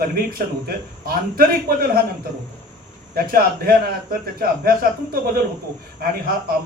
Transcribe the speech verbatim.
Conviction होते. आंतरिक बदल हा नंतर होतो, त्याच्या अध्ययनानंतर त्याच्या अभ्यासातून तो बदल होतो आणि हा